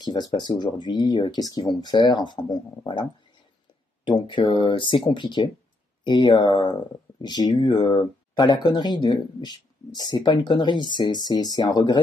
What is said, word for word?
qui va se passer aujourd'hui, euh, qu'est-ce qu'ils vont me faire, enfin bon, voilà. Donc euh, c'est compliqué, et euh, j'ai eu, euh, pas la connerie, de, c'est pas une connerie, c'est, c'est, c'est un regret